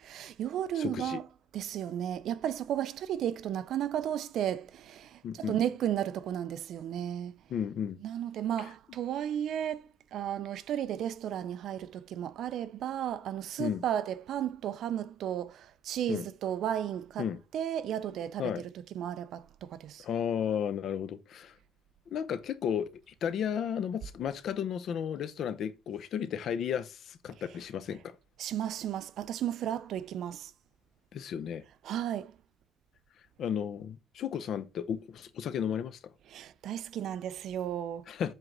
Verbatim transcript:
夜食事。はですよね。やっぱりそこが一人で行くとなかなかどうしてうんちょっとネックになるとこなんですよね。うんうんなのでまあとはいえあの一人でレストランに入る時もあればあのスーうんパーでパンとハムとチーズうんとワイン買っうんて宿で食べてはい。る時もあればとかです。ああ、なるほど。なんか結構イタリアの街、街角のそのレストランってこう一人で入りやすかったりしませんか？しますします。私もフラッと行きます。ですよね。はい。あの、翔子さんってお、お酒飲まれますか？大好きなんですよ。